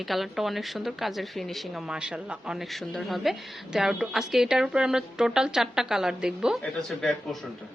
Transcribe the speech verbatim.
এই কালারটা অনেক সুন্দর, কাজের ফিনিশিং ও মাশাআল্লাহ অনেক সুন্দর হবে। তো আজকে এটার উপর আমরা টোটাল চারটা কালার দেখবো। এটা হচ্ছে ব্যাক পোরশনটা।